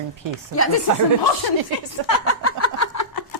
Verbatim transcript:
piece of yeah, this is the modern piece.